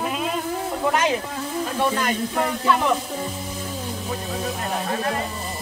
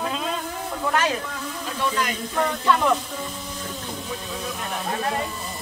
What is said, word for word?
Con đây, con này, cha một.